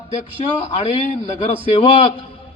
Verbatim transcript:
अध्यक्ष आणि नगरसेवक